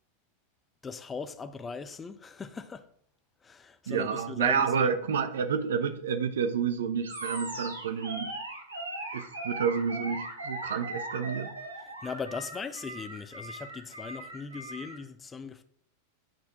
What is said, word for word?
Das Haus abreißen, sondern das Ja, wird na ja, aber sowieso guck mal, er wird er wird er wird ja sowieso nicht, wenn er mit seiner Freundin ist, wird er sowieso nicht so krank eskalieren. Na, aber das weiß ich eben nicht. Also, ich habe die zwei noch nie gesehen, wie sie zusammen gef